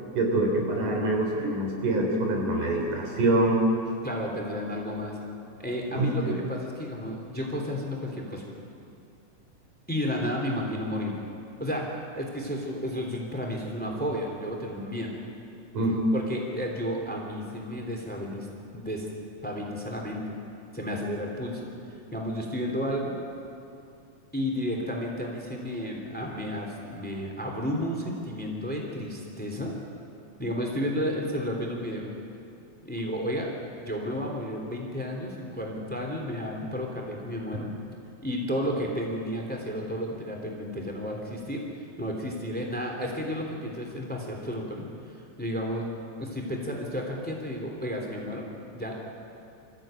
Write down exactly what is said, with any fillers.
Yo tuve que parar en algo en los pies después de una medicación. Claro, pensar en algo más. Eh, a mí lo que me pasa es que, digamos, yo puedo estar haciendo cualquier cosa y de la nada me imagino morirme. O sea, es que eso, eso, eso, eso para mí eso es una fobia, debo tener un miedo. Mm. Porque eh, yo, a mí se me desestabiliza, desestabiliza la mente, se me acelera el pulso. Digamos, yo estoy viendo algo y directamente a mí se me, a, me, me abruma un sentimiento de tristeza. Digamos, estoy viendo el celular viendo un video y digo, oiga, yo me voy a morir en veinte años, en cuarenta años, me da un paro cardíaco y me muero. Y todo lo que tenía que hacer o todo lo que tenía pendiente ya no va a existir, no va a existir en nada. Es que yo lo que pienso es el vacío absoluto. Yo, digamos, estoy pensando, estoy acá quieto y digo, oiga, si me muero, ya,